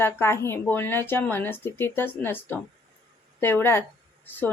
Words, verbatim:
काही बोलण्याच्या मनस्थितीतच नसतो. तेवढ्यात सोनी